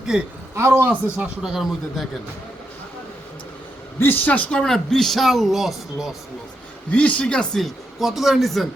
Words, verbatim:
আরো আছে সাতশো টাকার মধ্যে দেখেন, বিশ্বাস করবেন না, বিশাল loss loss loss. Rishika silk কত করে নিচ্ছেন?